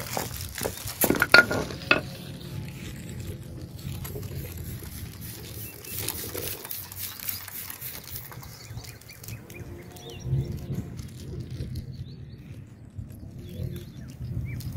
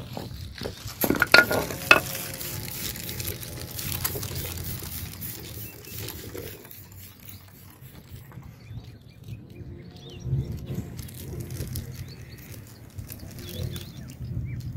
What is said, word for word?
(no speech)